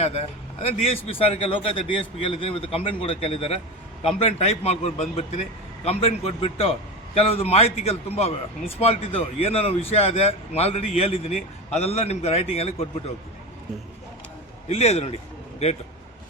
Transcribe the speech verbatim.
ಅದೇ ಅದೇ D S P ಸರ್ಗೆ ಲೋಕಾಯುಕ್ತ ಡಿ ಎಸ್ ಪಿ ಕೇಳಿದ್ದೀನಿ, ಇವತ್ತು ಕಂಪ್ಲೇಂಟ್ ಕೂಡ ಕೇಳಿದ್ದಾರೆ. ಕಂಪ್ಲೇಂಟ್ ಟೈಪ್ ಮಾಡ್ಕೊಂಡು ಬಂದುಬಿಡ್ತೀನಿ. ಕಂಪ್ಲೇಂಟ್ ಕೊಟ್ಬಿಟ್ಟು ಕೆಲವೊಂದು ಮಾಹಿತಿಗಳು ತುಂಬ ಮುನ್ಸಿಪಾಲ್ಟಿದು ಏನಾರ ವಿಷಯ ಇದೆ ಆಲ್ರೆಡಿ ಹೇಳಿದ್ದೀನಿ, ಅದೆಲ್ಲ ನಿಮ್ಗೆ ರೈಟಿಂಗಲ್ಲಿ ಕೊಟ್ಬಿಟ್ಟು ಹೋಗ್ತೀನಿ. ಇಲ್ಲೇ ಇದೆ ನೋಡಿ ಡೇಟು.